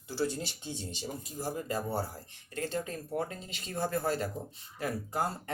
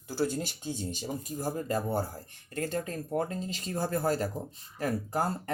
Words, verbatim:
দুটো জিনিস কী জিনিস এবং কীভাবে ব্যবহার হয়, এটা কিন্তু একটা ইম্পর্টেন্ট জিনিস। কীভাবে হয় দেখো, কাম